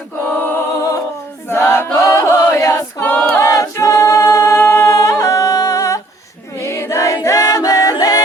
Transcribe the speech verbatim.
За кого я схочу, віддайте мене.